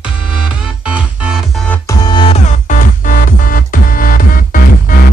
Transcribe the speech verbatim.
(no speech)